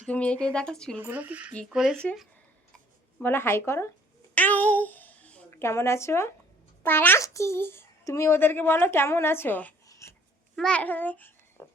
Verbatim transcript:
মেয়েকে দেখো চুলগুলো কি কী করেছে, বলো হাই করো। কেমন আছো? তুমি ওদেরকে বলো কেমন আছো।